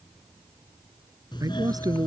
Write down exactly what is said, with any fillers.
I was to know